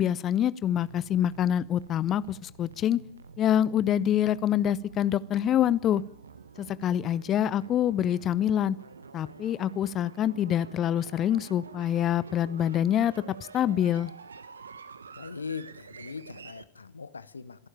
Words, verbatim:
biasanya cuma kasih makanan utama khusus kucing yang udah direkomendasikan dokter hewan tuh. Sesekali aja aku beri camilan, tapi aku usahakan tidak terlalu sering supaya berat badannya tetap stabil. Baik, jadi cara kamu kasih makan